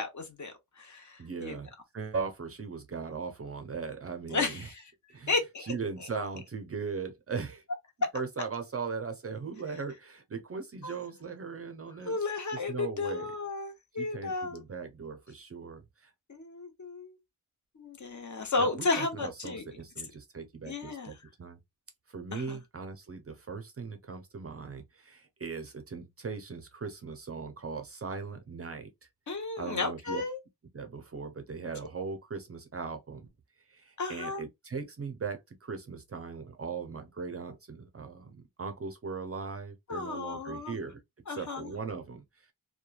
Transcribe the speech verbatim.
that was them, you Yeah, know? Cyndi Lauper, she was god awful on that, I mean, she didn't sound too good. First time I saw that, I said, "Who let her did Quincy Jones let her in on Who this? let her There's in the no way." door, She you came through know? the back door for sure. Mhm. Yeah, But so we so how talked about about songs you? that instantly S just take you back to a yeah. special time. For Uh-huh. me, honestly, the first thing that comes to mind is The Temptations' Christmas song called "Silent Night." I Mm, don't know if you ever okay. heard that before, but they had a whole Christmas album, and Uh-huh. it takes me back to Christmas time when all of my great aunts and, um, uncles were alive. They're no longer Aw, here except for uh-huh. one of 'em.